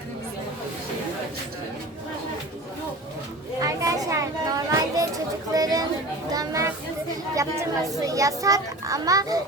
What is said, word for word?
Arkadaşlar normalde çocukların damak yaptırması yasak ama